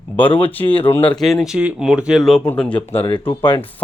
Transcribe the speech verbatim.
బరువు వచ్చి రెండున్నర కేజీ నుంచి మూడు కేజీ లోపు ఉంటుంది చెప్తున్నారండి. Two point